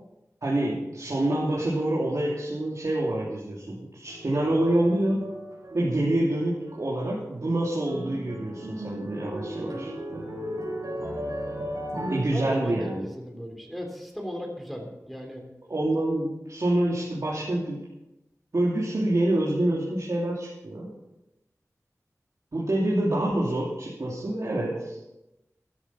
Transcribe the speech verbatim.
Hani sondan başa doğru olay akışını şey olarak izliyorsun. Final olayı oluyor ve geriye dönük olarak bu nasıl olduğu görüyorsun sen de yavaş yavaş. E, güzeldi yani. İzledim böyle bir şey. Evet, sistem olarak güzel. Yani ondan sonra işte başka bir, böyle bir sürü yeni özgün özgün şeyler çıkıyor. Bu devirde daha mı zor çıkması? Evet.